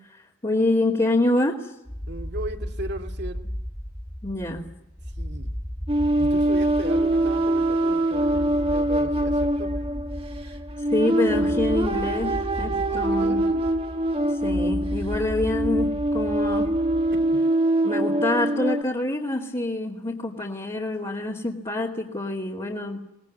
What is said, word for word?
Oye, ¿y en qué año vas? Mm, Yo voy tercero recién. Ya. Sí. ¿Y tú estudiaste algo? Me estabas comentando de pedagogía, ¿cierto? Sí, pedagogía en inglés. Esto, sí, igual habían como... Me gustaba harto la carrera, sí, mis compañeros igual eran simpáticos y bueno,